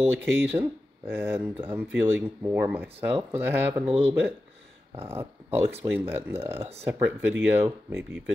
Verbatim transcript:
occasion, and I'm feeling more myself than I have in a little bit. Uh, I'll explain that in a separate video, maybe video.